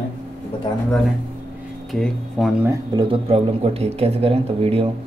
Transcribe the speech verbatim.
बताने वाले हैं कि फ़ोन में ब्लूटूथ प्रॉब्लम को ठीक कैसे करें। तो वीडियो